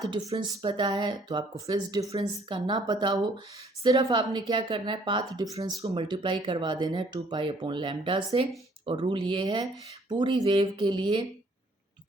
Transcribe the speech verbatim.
Difference पता है तो आपको फेज डिफरेंस का ना पता हो, सिर्फ आपने क्या करना है, पाथ डिफरेंस को मल्टीप्लाई करवा देना है टू पाई अपॉन लैम्डा से। और रूल ये है पूरी वेव के लिए